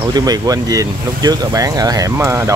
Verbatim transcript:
Hủ tiếu mì của anh Diền lúc trước ở bán ở hẻm Đậu